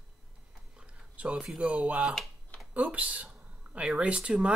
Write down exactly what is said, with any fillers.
So if you go, uh, oops, I erased too much.